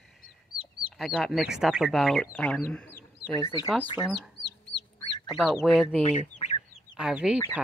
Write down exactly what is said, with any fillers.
I got mixed up about, um, there's the gosling, about where the R V park